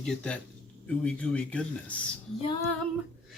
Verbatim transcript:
Get that ooey gooey goodness. Yum!